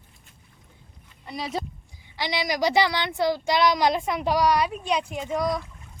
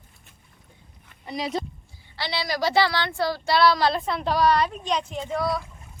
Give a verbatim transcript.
અને જો અને અમે બધા માણસો તળાવમાં લસણ ધોવા આવી ગયા છીએ. જો